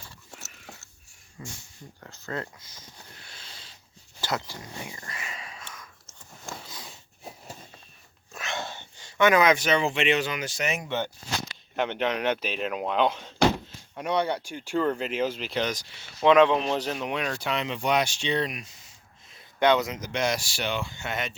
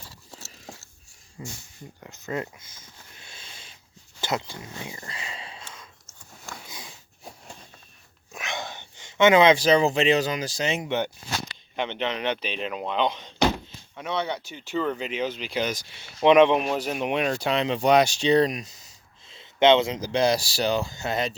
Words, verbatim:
Hmm, what the frick? Tucked in there. I know I have several videos on this thing, but haven't done an update in a while. I know I got two tour videos because one of them was in the winter time of last year and that wasn't the best, so I had to